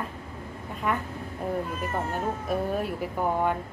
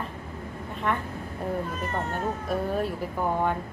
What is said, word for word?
นะคะเอออยู่ไปก่อนนะลูกเอออยู่ไปก่อน